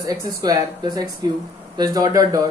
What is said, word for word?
x square plus x cube plus dot dot dot